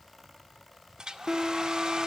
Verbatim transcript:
(no speech)